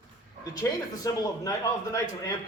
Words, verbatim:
The chain is the symbol of, of the Knights of Amp